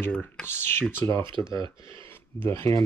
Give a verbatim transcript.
shoots it off to the the hand